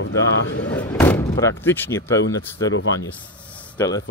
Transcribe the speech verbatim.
Prawda? Praktycznie pełne sterowanie z telefonu.